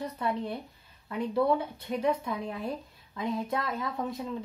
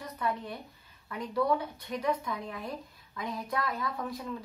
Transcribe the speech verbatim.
स्थानी आहे आणि दोन छेदस्थानी आहे आणि ह्याच्या ह्या फंक्शनमध्ये